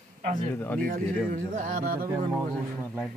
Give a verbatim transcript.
अलि धेरै हुन्छ